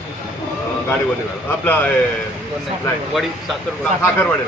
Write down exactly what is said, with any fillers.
गाडीमध्ये मॅडम आपला वडी साखर साखरवाडी